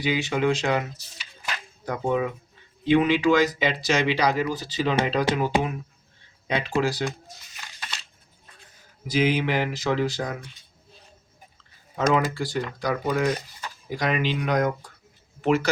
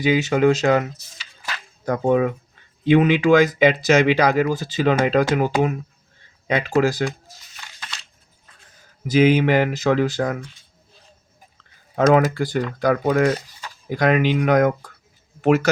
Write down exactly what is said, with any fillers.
যেই সলিউশন, তারপর unit wise add চাইবে, এটা আগের বছর ছিল না, এটা হচ্ছে নতুন অ্যাড করেছে। জেই ম্যান সলিউশন, আরও অনেক কিছু। তারপরে এখানে নির্ণায়ক, পরীক্ষা